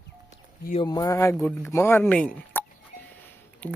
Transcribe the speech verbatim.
Yo ma, good morning.